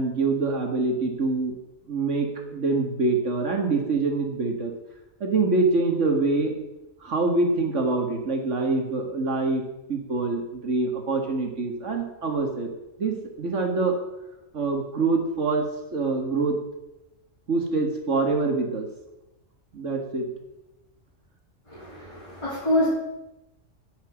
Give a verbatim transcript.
give the ability to make them better and decision is better. I think they change the way how we think about it, like life life people dream opportunities and ourselves. These these are the uh, growth first uh, growth who stays forever with us. That's it. Of course,